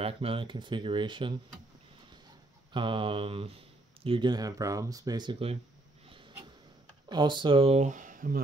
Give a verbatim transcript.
rack mounted configuration, um, you're going to have problems basically. Also, I'm going